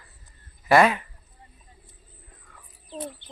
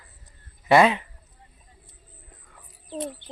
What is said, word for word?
Hah?